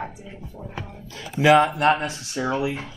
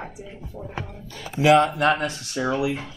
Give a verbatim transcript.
for the product? No, not necessarily.